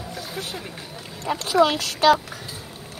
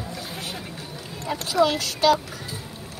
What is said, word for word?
Ich hab so ein Stock.